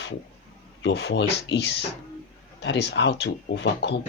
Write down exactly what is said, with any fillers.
powerful your voice is. That is how to overcome